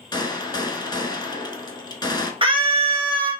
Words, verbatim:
(no speech)